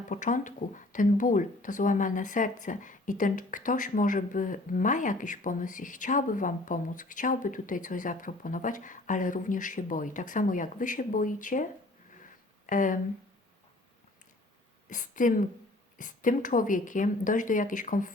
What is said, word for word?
początku ten ból, to złamane serce i ten ktoś może by ma jakiś pomysł i chciałby Wam pomóc, chciałby tutaj coś zaproponować, ale również się boi. Tak samo jak Wy się boicie, z tym, z tym człowiekiem dojść do jakiejś konfliktu,